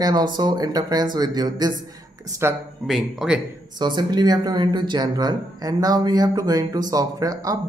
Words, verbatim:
can also interference with you this stuck being. Okay, so simply we have to go into general, and now we have to go into software update.